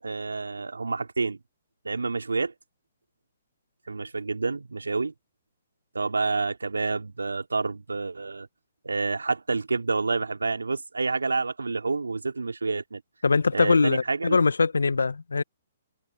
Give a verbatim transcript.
آه هم حاجتين: يا اما مشويات، بحب المشويات جدا، مشاوي، سواء بقى كباب، آه، طرب، آه، آه، حتى الكبده والله بحبها. يعني بص، اي حاجه لها علاقه باللحوم وبالذات المشويات من. طب انت آه، بتاكل تاني حاجه، بتاكل المشويات منين بقى؟